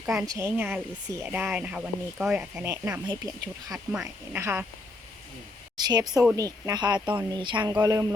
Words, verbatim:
การใช้งานหรือเสียได้นะคะวันนี้ก็อยากจะแนะนำให้เปลี่ยนชุดคัดใหม่นะคะเชฟโซนิกนะคะตอนนี้ช่างก็เริ่ม